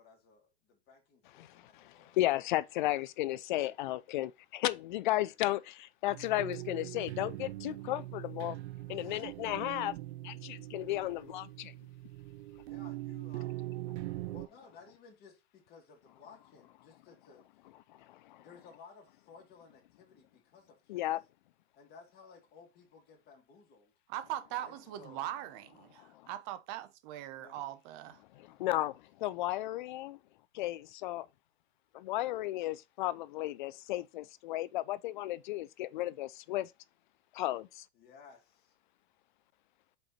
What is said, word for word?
Yes, that's what I was going to say, Elkin. You guys don't, that's what I was going to say. Don't get too comfortable. In a minute and a half, that shit's going to be on the blockchain. Yeah, you, uh, well, no, not even just because of the blockchain. Just that the, there's a lot of fraudulent activity because of chips. Yep. And that's how, like, old people get bamboozled. I thought that was with wiring. I thought that's where all the... No, the wiring, okay, so... wiring is probably the safest way, but what they want to do is get rid of the SWIFT codes. Yes.